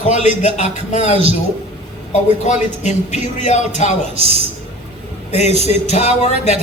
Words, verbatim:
call it the Akmazo, or we call it Imperial Towers. There is a tower that